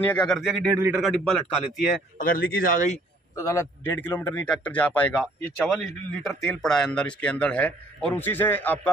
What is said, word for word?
क्या करती है कि डेढ़ लीटर का डिब्बा लटका लेती है, अगर लीकेज आ गई तो साला डेढ़ किलोमीटर नहीं ट्रैक्टर जा पाएगा। ये चौवालीस लीटर तेल पड़ा है अंदर, इसके अंदर है, और उसी से आपका